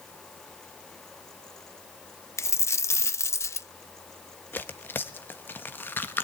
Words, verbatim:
(no speech)